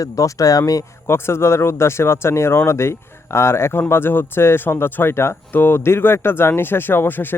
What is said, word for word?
দশটায় আমি কক্সবাজারের উদ্দেশ্যে বাচ্চা নিয়ে রওনা দেই, আর এখন বাজে হচ্ছে সন্ধ্যা ছয়টা। তো দীর্ঘ একটা জার্নি শেষে অবশেষে